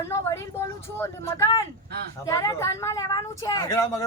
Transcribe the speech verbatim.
નો વડીલ બોલું છું મકાન ત્યારે ધ્યાનમાં લેવાનું છે.